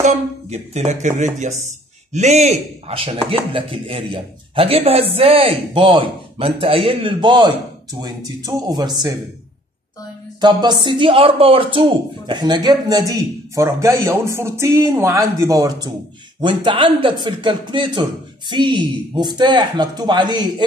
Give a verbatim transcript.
كم؟ جبت لك الراديوس. ليه؟ عشان اجيب لك الاريا. هجيبها ازاي؟ باي، ما انت قايل لي الباي اتنين وعشرين اوفر سبعة. طب بس دي ار باور اتنين، احنا جبنا دي، فاروح جاي اقول اربعتاشر وعندي باور اتنين، وانت عندك في الكالكوليتر في مفتاح مكتوب عليه